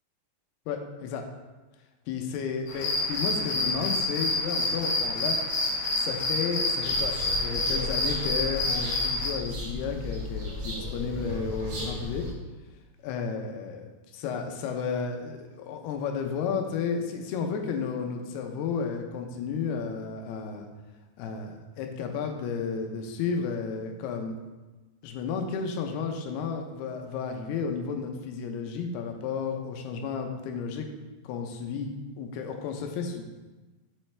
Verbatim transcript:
Ouais, exact. Puis c'est ben, puis moi, ce que je me demande, c'est, là, encore, on là, ça fait, ça fait quoi? Ça fait quelques années qu'on joue à l'I A qui, qui, qui est disponible au grand public. Euh, ça, ça va, on va devoir, tu sais, si, si on veut que nos, notre cerveau euh, continue à, à- à être capable de, de suivre, euh, comme, je me demande quel changement justement va, va arriver au niveau de notre physiologie par rapport aux changements technologiques qu'on subit ou que- qu'on se fait subir.